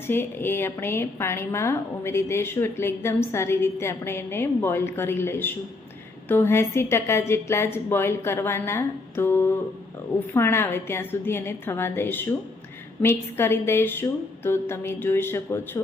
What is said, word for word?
છે એ આપણે પાણીમાં ઉમેરી દઈશું, એટલે એકદમ સારી રીતે આપણે એને બોઇલ કરી લઈશું. તો એંસી ટકા જેટલા જ બોઇલ કરવાના, તો ઉફાણ આવે ત્યાં સુધી એને થવા દઈશું. મિક્સ કરી દઈશું. તો તમે જોઈ શકો છો